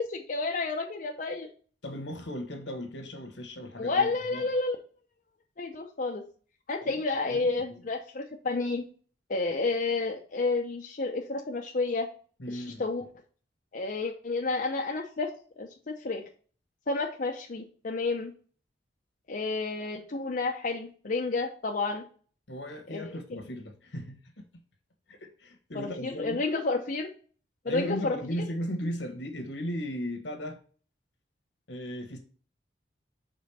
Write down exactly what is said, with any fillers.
في الكوارع يا راجل يا طيب. طب المخ والكبده والكرشه والفشه والحاجات ولا دي لا لا بتحبها؟ لا زي دول خالص. هتلاقيه بقى إيه، فراخ فراخ البانيه، آه، آه، الش- الفراخ المشوية، الشيش امم. طاووق. آه، يعني انا انا انا فراخ، شخصية فراخ. سمك مشوي تمام. آه، تونة حلو، رنجة طبعا. هو ايه إيه اكل آه، الفرافير ده؟ انت فرافير، بتهزري؟ الرنجة فرافير. ايوه الرنجة رنجة، اديني فرافير. سيك مثلا، تقولي سردي، تقولي لي بتاع ده، إيه، في